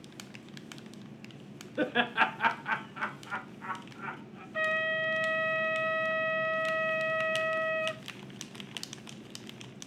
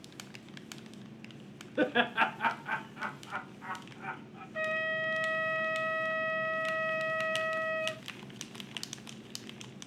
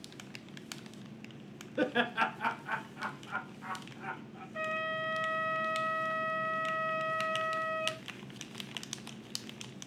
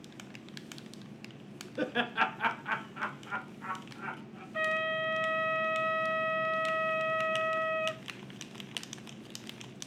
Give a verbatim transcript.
(no speech)